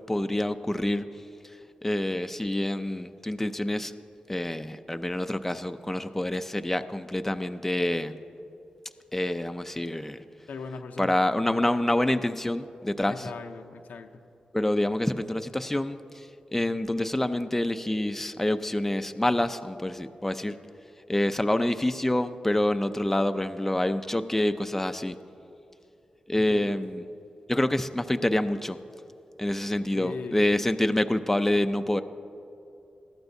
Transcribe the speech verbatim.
podría ocurrir eh, si bien tu intención es, eh, al menos en otro caso, con los poderes sería completamente, eh, vamos a decir, para una, una, una buena intención detrás. Exacto, exacto. Pero digamos que se presenta una situación en donde solamente elegís, hay opciones malas, vamos a decir, puedo decir eh, salvar un edificio, pero en otro lado, por ejemplo, hay un choque, cosas así. Eh, yo creo que me afectaría mucho en ese sentido, de sentirme culpable de no poder